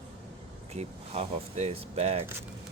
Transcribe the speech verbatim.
keep half of this back